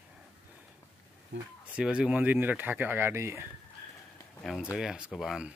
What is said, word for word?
शिवजीको मन्दिर निर ठ्याक्कै अगाडि यहाँ हुन्छ क्या उसको वाहन।